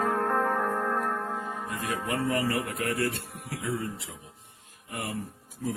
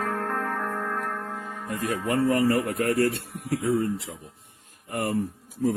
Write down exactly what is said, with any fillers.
And if you hit one wrong note like I did, you're in trouble. Um, moving